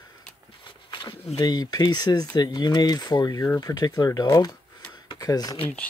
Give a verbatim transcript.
the pieces that you need for your particular dog, because each